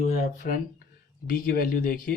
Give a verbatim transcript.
जो है front B की वैल्यू देखिए